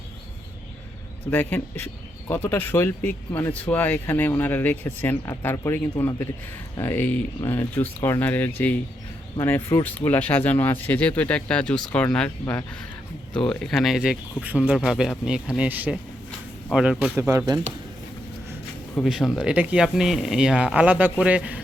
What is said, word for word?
তো দেখেন কতটা শৈল্পিক মানে ছোঁয়া এখানে ওনারা রেখেছেন। আর তারপরে কিন্তু ওনাদের এই জুস কর্নারের যেই মানে ফ্রুটসগুলো সাজানো আছে, যেহেতু এটা একটা জুস কর্নার বা, তো এখানে যে খুব সুন্দরভাবে আপনি এখানে এসে অর্ডার করতে পারবেন, খুবই সুন্দর। এটা কি আপনি আলাদা করে